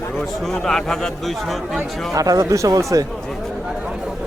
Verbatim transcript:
রসুন আট হাজার দুইশো তিনশো আট হাজার দুইশো বলছে।